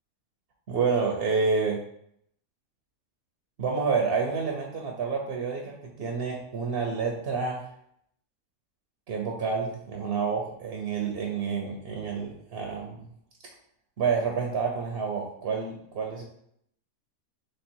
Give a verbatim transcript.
Bueno, eh, vamos a ver, hay un elemento en la tabla periódica que tiene una letra que es vocal, es una O en el, en, en, en el, am, bueno, es representada con esa O. ¿Cuál, cuál es?